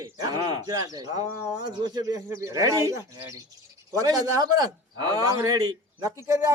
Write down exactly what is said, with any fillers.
ગુજરાત હા જોશે બે રેડી રેડી કોતા જા પર હા રેડી નક્કી કરી